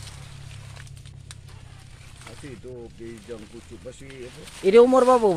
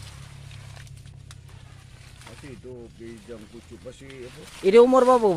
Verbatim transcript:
Masih itu bidang kucuk masih apa? Ini umur berapa?